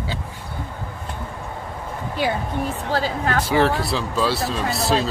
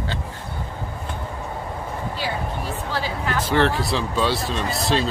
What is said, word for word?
Here, can you split it in half? It's weird because I'm buzzed and I'm seeing the